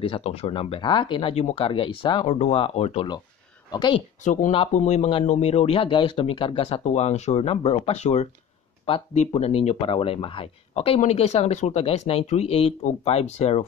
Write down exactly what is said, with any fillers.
sa tong sure number ha. Kay nadyo mo karga isa or duha or tulo. Okay, so kung napo mo yung mga numero diha guys, na may karga sa tuwang sure number o pa-sure, pat di po na ninyo para walay mahay. Okay, mo ni guys ang resulta guys, nine three eight ug five zero